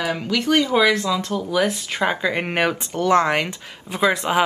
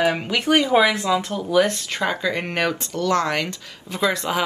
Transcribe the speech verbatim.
um, weekly horizontal list, tracker, and notes lines. Of course, I'll have